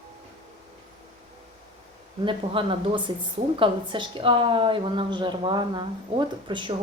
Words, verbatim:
Непогана досить сумка, але це ж... Ай, вона вже рвана. От про що